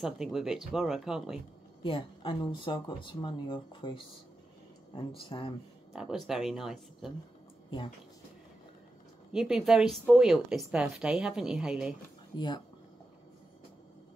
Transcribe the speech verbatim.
something with it tomorrow, can't we? Yeah, and also I got some money off Chris and Sam. That was very nice of them. Yeah. You've been very spoiled this birthday, haven't you, Hayley? Yeah.